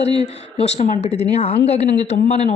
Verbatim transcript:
ಸರಿ ಯೋಚನೆ ಮಾಡಿಬಿಟ್ಟಿದ್ದೀನಿ. ಹಾಗಾಗಿ ನನಗೆ ತುಂಬಾ